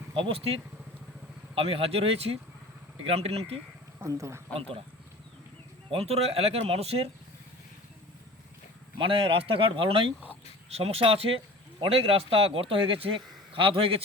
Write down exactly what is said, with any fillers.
অবস্থিত আমি হাজির হয়েছি। এই গ্রামটির নাম কি? অন্তরা। অন্তরা অন্তরা এলাকার মানুষের মানে রাস্তাঘাট ভালো নাই, সমস্যা আছে, অনেক রাস্তা গর্ত হয়ে গেছে, খাদ হয়ে গেছে।